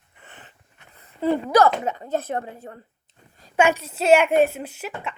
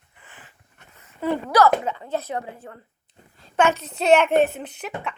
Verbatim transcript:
Dobra, ja się obraziłam. Patrzcie, jaka jestem szybka.